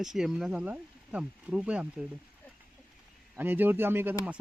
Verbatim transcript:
शेमना झाला प्रूफ आहे आमच्याकडे. आणि याच्यावरती आम्ही एखादा मसाला